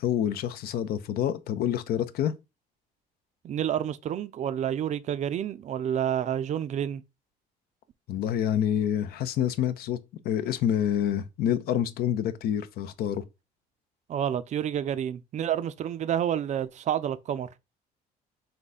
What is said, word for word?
أول شخص صعد الفضاء، طب قول لي اختيارات كده. نيل ارمسترونج ولا يوري جاجارين ولا جون جلين؟ والله يعني حاسس إن أنا سمعت صوت آه، اسم آه، نيل أرمسترونج ده كتير فاختاره. غلط، يوري جاجارين. نيل ارمسترونج ده هو اللي صعد للقمر.